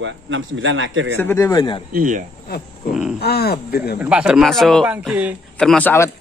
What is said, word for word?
enam sembilan akhir kan. Seperti Banyar. Iya. Oh, hmm. Ah, benar. Termasuk termasuk awet